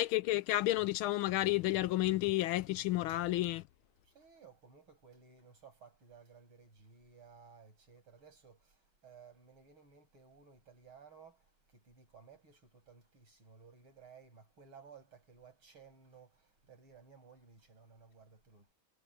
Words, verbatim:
che, che, che abbiano, diciamo, magari degli argomenti etici, morali. Sì, o comunque quelli, non so, fatti da grande regia, eccetera. Adesso eh, me ne viene in mente uno italiano che ti dico, a me è piaciuto tantissimo, lo rivedrei, ma quella volta che lo accenno per dire a mia moglie mi dice no, no, no, guardatelo